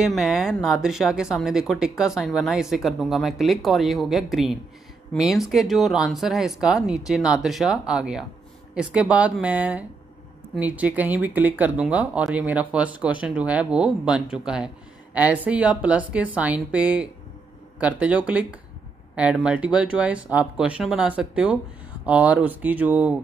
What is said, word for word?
मैं नादिर शाह के सामने देखो टिक का साइन बना, इसे कर दूंगा मैं क्लिक और ये हो गया ग्रीन। मेंस के जो आंसर है इसका नीचे नादिर शाह आ गया। इसके बाद मैं नीचे कहीं भी क्लिक कर दूंगा और ये मेरा फर्स्ट क्वेश्चन जो है वो बन चुका है। ऐसे ही आप प्लस के साइन पे करते जाओ क्लिक, ऐड मल्टीपल चॉइस, आप क्वेश्चन बना सकते हो और उसकी जो